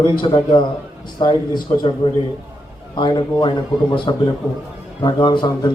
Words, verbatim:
గురించదగ్గ స్థాయికి తీసుకొచ్చినటువంటి ఆయనకు ఆయన కుటుంబ సభ్యులకు ప్రగాఢ